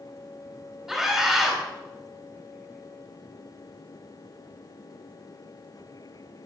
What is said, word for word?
(no speech)